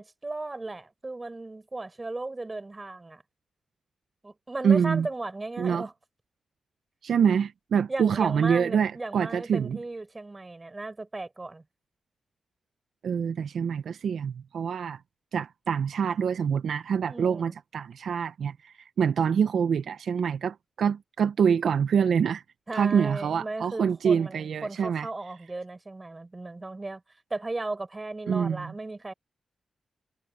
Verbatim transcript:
ช รอดแหละ คือมัน กว่าเชื้อโรคจะเดินทางอะ อ มันไม่อืม ข้ามจังหวัดง่าย ๆ เนาะ หรอก ใช่ไหม? แบบอย่ภาูง เขอาอย่างมมันเยากเนอะดี่ย วย อย่างมกว่าากเตจะถึ็ง มที่อยู่เชียงใหม่เนี่ย น่าจะแตกก่อน เออ แต่เชียงใหม่ก็เสี่ยง เพราะว่าจากต่างชาติด้วย สมมุตินะ ถ้าแบอืบโรคมาจาม กต่างชาติ เงี้ย เหมือนตอนที่โควิดอะ เชียงใหม่ก็ ก็ ก็ตุยก่อนเพื่อนเลยนะ ใช่ ภาคเหนือเขาอะ ไม่ คเพราะือคนจีนไปคนมัน เยอคะ นใชเข่ไหม? า ๆ ออก ๆ เยอะนะเชียงใหม่ มันเป็นเมืองท่องเที่ยว แต่พะเยากับแพร่นี่อืรอดแล้ว ม ไม่มีใคร